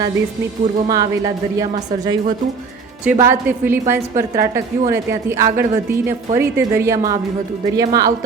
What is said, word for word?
દેશની પૂર્વમાં આવેલા દરિયામાં સર્જાયું હતું, જે બાદ તે ફિલિપાઇન્સ પર ત્રાટક્યું અને ત્યાંથી આગળ વધીને ફરી તે દરિયામાં આવ્યું હતું. દરિયામાં આવતા